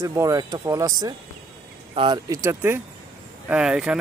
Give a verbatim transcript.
বড় একটা ফল আছে আর এটাতে এখানে